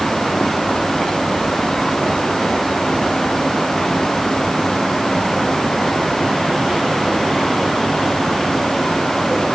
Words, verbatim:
(no speech)